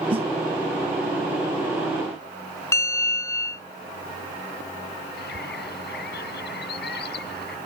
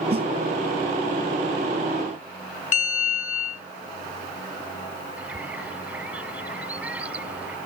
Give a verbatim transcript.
(no speech)